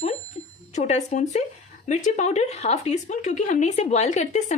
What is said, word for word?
spoon छोटा spoon से, मिर्ची पाउडर हाफ टी स्पून, क्योंकि हमने इसे बॉयल करते समय